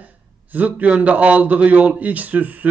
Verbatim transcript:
zıt yönde aldığı yol x üssü